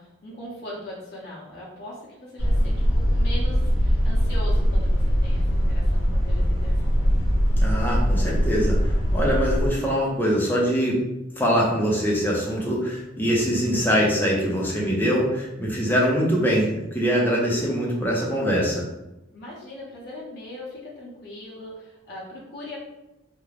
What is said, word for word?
um conforto adicional. Eu aposto que você já se sente um pouco menos ansioso quando você tem essa interação com aqueles interessantes. Ah, com certeza. Olha, mas eu vou te falar uma coisa, só de falar com você esse assunto e esses insights aí que você me deu, me fizeram muito bem. Eu queria agradecer muito por essa conversa. Imagina, o prazer é meu, fica tranquilo, ah, procure